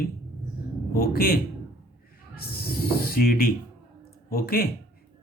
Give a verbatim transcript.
okay C D okay